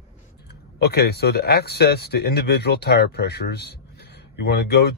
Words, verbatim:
Okay, so to access the individual tire pressures, you want to go